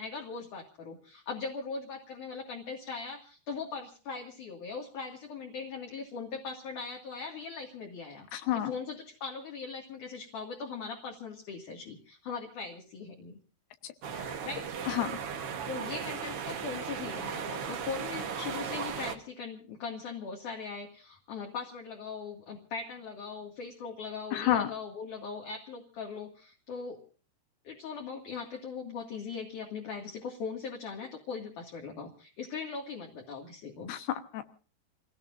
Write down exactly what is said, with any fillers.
आएगा, रोज बात करो। अब जब वो रोज बात करने वाला कंटेस्ट आया, तो वो प्राइवेसी हो गया। उस प्राइवेसी को मेंटेन करने के लिए फोन पे पासवर्ड आया तो आया, रियल लाइफ में भी आया। हाँ। फोन से तो छुपा लोगे, रियल लाइफ में कैसे छुपाओगे? तो हमारा पर्सनल स्पेस है जी, हमारी प्राइवेसी है ये। अच्छा, राइट। हाँ, तो ये कंटेंट तो फोन से ही है। तो फोन में शुरू से ही प्राइवेसी कंसर्न बहुत सारे आए। पासवर्ड लगाओ, पैटर्न लगाओ, फेस लॉक लगाओ, ये हाँ। लगाओ, वो लगाओ, ऐप लॉक कर लो। तो इट्स ऑल अबाउट, यहाँ पे तो वो बहुत इजी है कि अपनी प्राइवेसी को फोन से बचाना है तो कोई भी पासवर्ड लगाओ, स्क्रीन लॉक ही मत बताओ किसी को। हाँ,